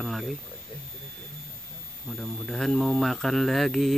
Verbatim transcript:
lagi. Mudah-mudahan mau makan lagi.